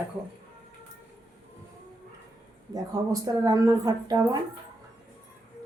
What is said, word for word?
দেখো দেখো অবস্থাটা রান্নাঘরটা আমার।